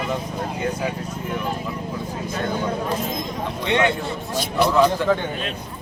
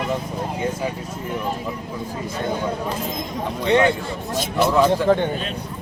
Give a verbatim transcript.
K S R T C ಹೊರತುಪಡಿಸಿ ಅವರು